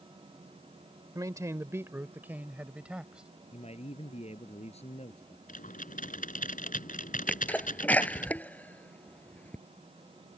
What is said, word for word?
To maintain the beetroot, the cane had to be taxed. You might even be able to leave some notes.